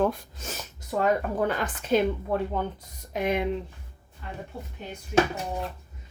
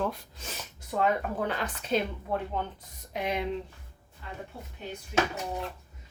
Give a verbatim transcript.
off. So I, I'm going to ask him what he wants, um, either puff pastry or